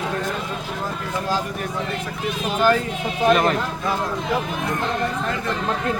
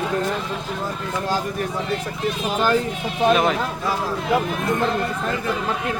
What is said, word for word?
आप देख सकते हैं सच्चाई सच्चाई